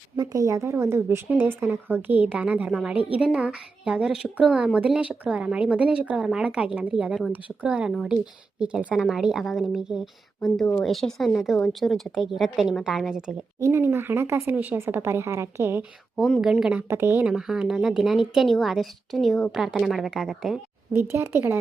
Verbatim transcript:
ಮತ್ತು ಯಾವುದಾದ್ರು ಒಂದು ವಿಷ್ಣು ದೇವಸ್ಥಾನಕ್ಕೆ ಹೋಗಿ ದಾನ ಧರ್ಮ ಮಾಡಿ, ಇದನ್ನು ಯಾವುದಾದ್ರು ಶುಕ್ರವಾರ ಮೊದಲನೇ ಶುಕ್ರವಾರ ಮಾಡಿ. ಮೊದಲನೇ ಶುಕ್ರವಾರ ಮಾಡೋಕ್ಕಾಗಿಲ್ಲ ಅಂದರೆ ಯಾವುದಾದ್ರು ಒಂದು ಶುಕ್ರವಾರ ನೋಡಿ ಈ ಕೆಲಸನ ಮಾಡಿ. ಆವಾಗ ನಿಮಗೆ ಒಂದು ಯಶಸ್ಸು ಅನ್ನೋದು ಒಂಚೂರು ಜೊತೆಗೆ ಇರುತ್ತೆ, ನಿಮ್ಮ ತಾಳ್ಮೆ ಜೊತೆಗೆ. ಇನ್ನು ನಿಮ್ಮ ಹಣಕಾಸಿನ ವಿಷಯ ಸ್ವಲ್ಪ ಪರಿಹಾರಕ್ಕೆ ಓಂ ಗಣ್ ಗಣಪತೇ ನಮಃ ಅನ್ನೋದನ್ನ ದಿನನಿತ್ಯ ನೀವು ಆದಷ್ಟು ನೀವು ಪ್ರಾರ್ಥನೆ ಮಾಡಬೇಕಾಗತ್ತೆ. ವಿದ್ಯಾರ್ಥಿಗಳ